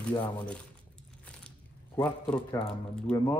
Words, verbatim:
Abbiamo le quattro cam, due modi